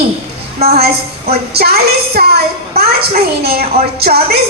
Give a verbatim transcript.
महज उनचालीस साल पाँच महीने और चौबीस